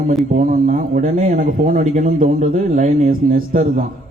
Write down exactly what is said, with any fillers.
மணி போனோன்னா உடனே எனக்கு ஃபோன் அடிக்கணும்னு தோன்றது லைன் எஸ் நெஸ்டர் தான்.